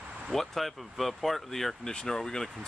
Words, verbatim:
What type of uh, part of the air conditioner are we going to